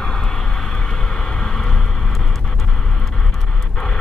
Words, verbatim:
(no speech)